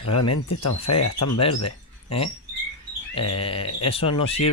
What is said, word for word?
realmente están feas, están verdes, ¿eh? Eh, eso no sirve.